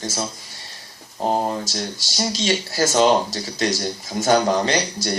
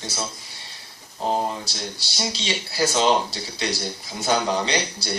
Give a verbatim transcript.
그래서 어 이제 신기해서 이제 그때 이제 감사한 마음에 이제